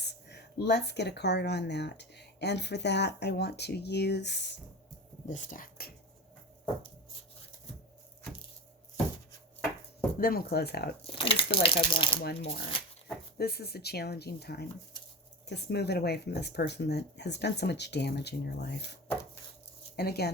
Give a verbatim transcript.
Let's get a card on that. And for that, I want to use this deck. Then we'll close out. I just feel like I want one more. This is a challenging time. Just move it away from this person that has done so much damage in your life. And again,